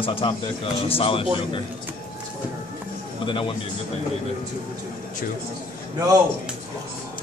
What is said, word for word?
I top deck uh, Silence Joker. But then that wouldn't be a good thing either. True. No!